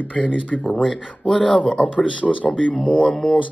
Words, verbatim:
paying these people rent, whatever. I'm pretty sure it's going to be more and more